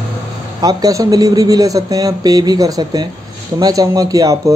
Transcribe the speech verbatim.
आप cash on delivery भी ले सकते हैं, पे भी कर सकते हैं। तो मैं चाहूँगा कि आप